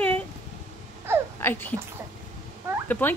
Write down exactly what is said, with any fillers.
I, he, the blanket.